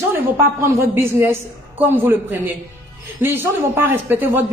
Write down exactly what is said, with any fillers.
Les gens ne vont pas prendre votre business comme vous le prenez. Les gens ne vont pas respecter votre